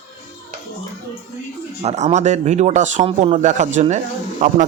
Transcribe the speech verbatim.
আর আমাদের ভিডিওটা সম্পূর্ণ দেখার জন্য আপনাকে